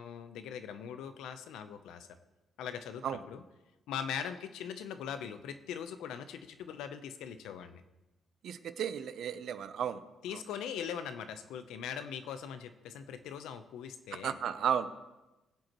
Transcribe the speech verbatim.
దగ్గర దగ్గర మూడో క్లాస్, నాలుగో క్లాస్ అలాగా అవును. చదువుతున్నప్పుడు మా మేడంకి చిన్న చిన్న గులాబీలు ప్రతిరోజు కూడాను చిట్టి చిట్టి గులాబీలు తీసుకెళ్ళి ఇచ్చేవాడిని. తీసుకొచ్చే ఎళ్ళే ఎ ఎళ్ళేవారు. అవును. అవును. తీసుకొని ఎళ్ళేవాడిననమాట స్కూలుకి. మేడం మీకోసం అని చెప్పేసని ప్రతిరోజు ఆమెకు పువ్విస్తే అవును.